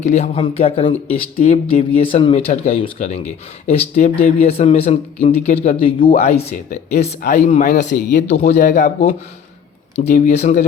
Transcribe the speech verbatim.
के लिए हम हम क्या करेंगे, स्टेप डेविएशन मेथड का यूज़ करेंगे। स्टेप डेविएशन मेथड इंडिकेट करते यू आई से, तो एस आई माइनस ए, ये तो हो जाएगा आपको डेविएशन का